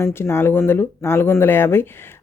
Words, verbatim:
నుంచి నాలుగు వందలు నాలుగు వందల యాభై